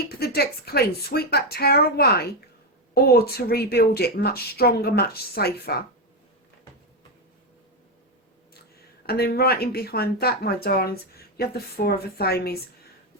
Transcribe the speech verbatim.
keep the decks clean, sweep that tower away, or to rebuild it much stronger, much safer. And then right in behind that, my darlings, you have the Four of Athames.